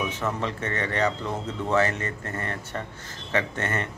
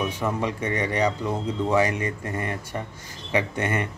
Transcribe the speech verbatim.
और संभल कर अरे आप लोगों की दुआएं लेते हैं, अच्छा करते हैं।